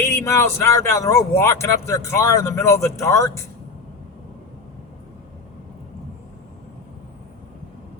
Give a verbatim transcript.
eighty miles an hour down the road, walking up their car in the middle of the dark.